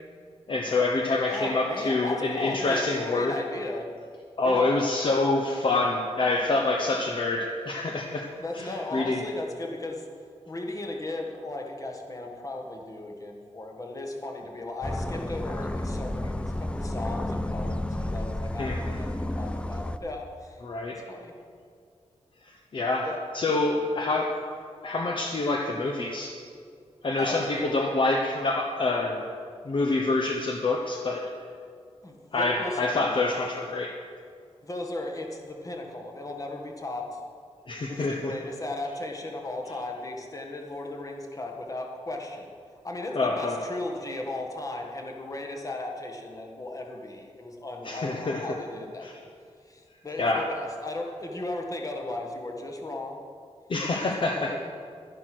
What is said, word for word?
And so every time I came up to an interesting word, oh, it was so fun. I felt like such a nerd. That's no, honestly, reading. That's good because reading it again, like a guest man, I'm probably due again for it. But it is funny to be able. I skipped over so many songs and poems. Mm. Yeah. Right. Yeah. So how how much do you like the movies? I know some people don't like not, uh, movie versions of books, but I I thought those ones were great. Those are, it's the pinnacle. It'll never be topped. It's the greatest adaptation of all time. The extended Lord of the Rings cut, without question. I mean, it's the uh, best uh, trilogy of all time, and the greatest adaptation that will ever be. It was unbelievable. But yeah. I don't, if you ever think otherwise, you are just wrong.